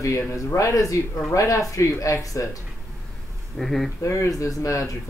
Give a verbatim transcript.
And is right as you, or right after you exit, mm-hmm. there is this magical